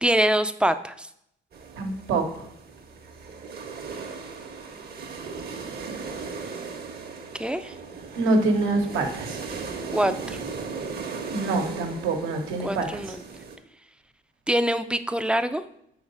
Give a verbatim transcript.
Tiene dos patas. Tampoco. ¿Qué? No tiene dos patas. Cuatro. No, tampoco, no tiene Cuatro patas. No. ¿Tiene un pico largo?